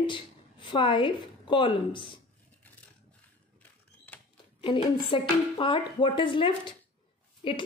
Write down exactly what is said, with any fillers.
five columns. And in second part, what is left? It